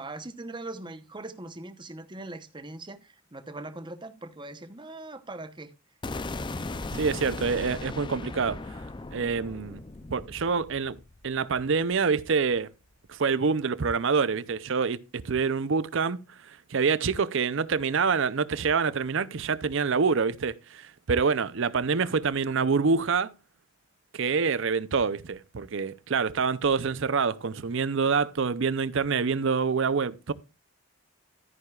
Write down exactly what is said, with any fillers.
así tendrán los mejores conocimientos, si no tienen la experiencia, no te van a contratar, porque va a decir, no, ¿para qué? Sí, es cierto, es, es muy complicado. Eh, por, yo en, en la pandemia, viste, fue el boom de los programadores, viste, yo estudié en un bootcamp que había chicos que no terminaban, no te llegaban a terminar, que ya tenían laburo, viste. Pero bueno, la pandemia fue también una burbuja que reventó, viste, porque claro, estaban todos encerrados, consumiendo datos, viendo internet, viendo la web, todo.